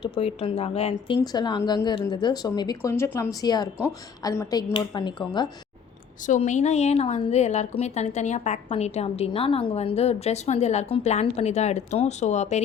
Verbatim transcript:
போயிட்டு இருந்தாங்க and things எல்லாம் அங்கங்கே இருந்தது. ஸோ மேபி கொஞ்சம் கிளம்ஸியாக இருக்கும், அது மட்டும் இக்னோர் பண்ணிக்கோங்க. ஸோ மெயினாக ஏன் நான் வந்து எல்லாருக்குமே தனித்தனியாக பேக் பண்ணிட்டேன் அப்படின்னா, நாங்கள் வந்து ட்ரெஸ் வந்து எல்லாருக்கும் பிளான் பண்ணி தான் எடுத்தோம். ஸோ பெரிய